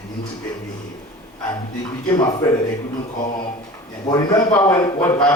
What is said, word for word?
Into the and they became afraid that they couldn't come. But remember when what